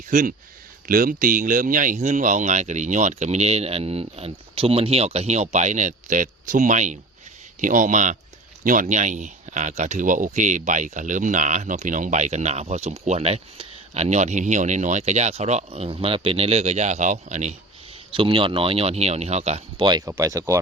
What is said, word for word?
ขึ้นเหลื่อมตีงเหลื่อมใหญ่ขึ้นว่าเอาง่ายก็ดียอดก็ไม่ได้อันอันชุ่มมันเหี่ยวก็เหี่ยวไปเนี่ยแต่ชุ่มไม้ที่ออกมายอดใหญ่อ่าก็ถือว่าโอเคใบก็เริ่มหนาเนาะพี่น้องใบก็หนาพอสมควรได้อันยอดเหี่ยวๆน้อยๆก็ยากเขาเนาะเออมันเป็นในเลือกก็ยากเขาอันนี้ซุ่มยอดน้อยยอดเหี่ยวนี่เขาก็ปล่อยเข้าไปสะก่อน